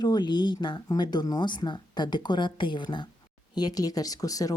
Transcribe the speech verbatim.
олійна, медоносна та декоративна. Як лікарську сировину